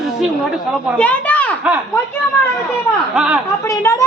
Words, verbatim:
விஷயம் மட்டும் சொல்ல போறேன். ஏண்டா முக்கியமான விஷயமா? அப்படி என்னடா